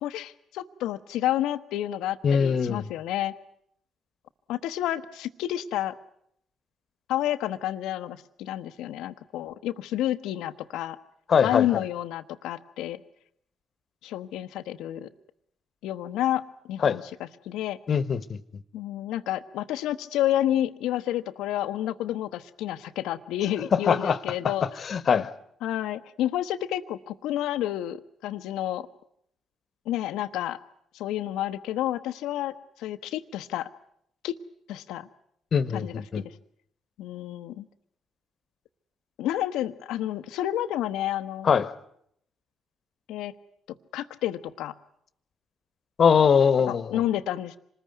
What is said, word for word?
これ、ちょっと違うなっていうのがあっうたりしますん。よね。私はすっきりした爽やかな感じなのが好きなんですよね。なんかこう、よくフルーティーなとか、はいワインのはいはい。ようなとかって表現されるような日はい。本酒が好きで、うん、うん、うん、うん。うん、なんか私の父親に言わせるとこれは女子供が好きな酒だって言う言うんですけれど、ははい。日本酒って結構コクのある感じの、ね、なんかそういうのもあるけど、私はそういうキリッとした、キッとしたい。うん、うん、感じうん、うん。が好きです。うん。なんで、あの、それまではね、あの、はい。あえーっと、カクテルとかあ、ああ、飲んでたんです。